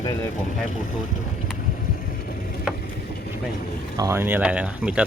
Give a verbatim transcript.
ได้เลยผมใช้บลูทูธไม่มีอ๋ออันนี้อะไรนะมิเตอร์